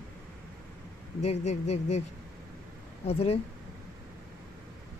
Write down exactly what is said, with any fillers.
देख देख देख देख अथरे